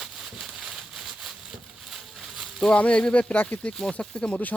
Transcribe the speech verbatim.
তো আমি এইভাবে প্রাকৃতিক মৌচাক থেকে মধু